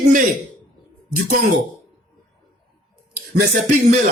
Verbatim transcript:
pygmées du Congo. Mais ces pygmées-là,